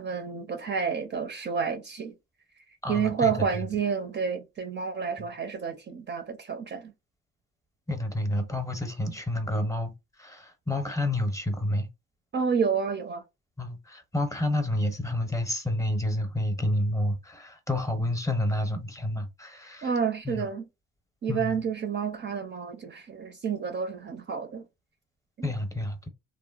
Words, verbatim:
他们不太到室外去，因为啊，对换环的对的。境对对猫来说还是个挺大的挑战。对的对的，包括之前去那个猫猫咖，你有去过没？哦，有啊有啊。嗯，猫咖那种也是他们在室内就是会给你摸，都好温顺的那种，天呐。嗯，是嗯的，一般嗯，就是猫咖的猫，就是性格都是很好的。对呀对呀对。